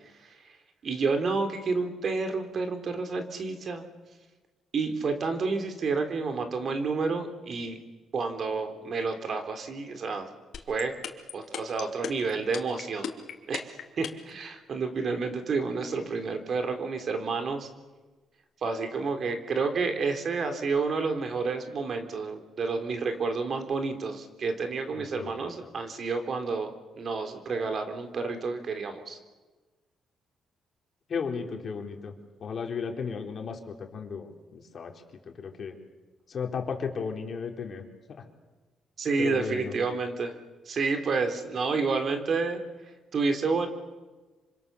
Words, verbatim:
Y yo, no, que quiero un perro, un perro, un perro salchicha. Y fue tanto el insistiera que mi mamá tomó el número y cuando me lo trajo así, o sea, fue, ot- o sea, otro nivel de emoción. Cuando finalmente tuvimos nuestro primer perro con mis hermanos, fue así como que creo que ese ha sido uno de los mejores momentos, de los mis recuerdos más bonitos que he tenido con mis hermanos, han sido cuando nos regalaron un perrito que queríamos. Qué bonito, qué bonito. Ojalá yo hubiera tenido alguna mascota cuando estaba chiquito. Creo que es una etapa que todo niño debe tener. Sí, Pero bueno, definitivamente. Sí, pues, no, igualmente tuviste buen,